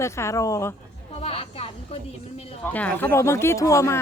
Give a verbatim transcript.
เลยค่ะรอเพราะว่าอากาศมันก็ดีมันไม่ร้อนจ้ะเขาบอกเมื่อกี้ทัวร์มา